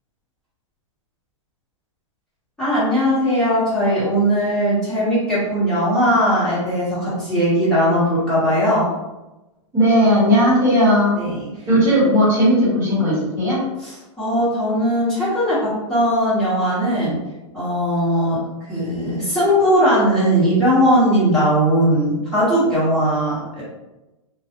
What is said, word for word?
아, 안녕하세요. 저희 오늘 재밌게 본 영화에 대해서 같이 얘기 나눠볼까 봐요. 네, 안녕하세요. 네. 요즘 뭐 재밌게 보신 거 있으세요? 어, 저는 최근에 봤던 영화는, 어, 그, 승부라는 이병헌 님 나온 바둑 영화였어요.